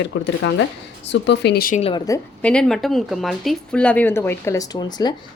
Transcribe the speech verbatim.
கொடுத்துருக்காங்க. சூப்பர் ஃபினிஷிங்கில் வருது. பெண்டன்ட் மட்டும் உங்களுக்கு மல்டி ஃபுல்லாகவே வந்து ஒயிட் கலர் ஸ்டோன்ஸில்